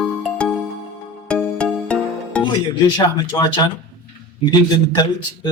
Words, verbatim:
የሻህ መጫወቻ ነው እንግዲህ እንደምታዩት